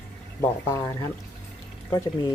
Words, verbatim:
บ่อปลานะครับก็จะมี